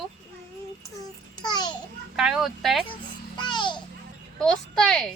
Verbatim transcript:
काय होतंय? टोचतंय.